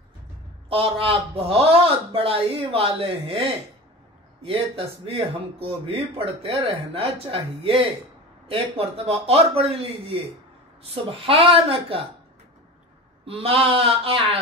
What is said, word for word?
और आप बहुत बड़ाई वाले हैं। ये तस्बीह हमको भी पढ़ते रहना चाहिए। एक मर्तबा और पढ़ लीजिए, सुब्हानका मा